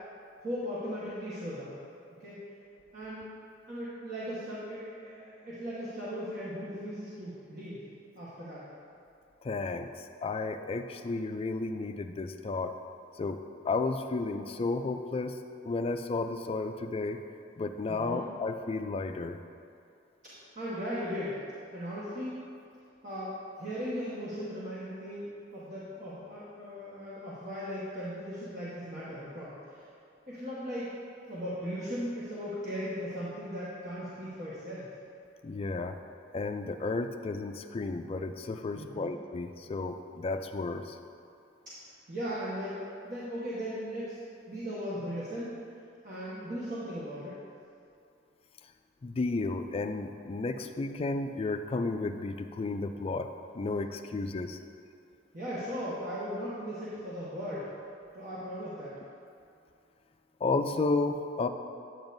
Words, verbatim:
hope automatically shows up. Okay, and I mean, like a servant, it's like a server friend who refuses to leave after that. Thanks. I actually really needed this talk. So I was feeling so hopeless when I saw the soil today, but now I feel lighter. I'm glad you did. And honestly, uh, hearing your emotions reminded me of that of uh, uh, of why like conversations like this matter, because it's not like about pollution; it's about caring for something that can't speak for itself. Yeah, and the earth doesn't scream, but it suffers Hmm. quietly, so that's worse. Yeah, and like then okay, then let's be the ones who listen and do something about it. Deal. And next weekend, you're coming with me to clean the plot. No excuses. Yeah, sure. I would not miss it for the world. So I promise that. Also,